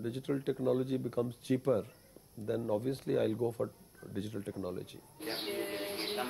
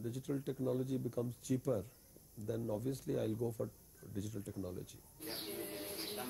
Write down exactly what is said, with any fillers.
digital technology becomes cheaper, then obviously I'll go for digital technology.